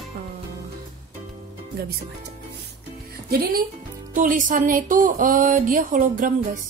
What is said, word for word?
nggak uh, bisa baca. Jadi nih tulisannya itu uh, dia hologram guys.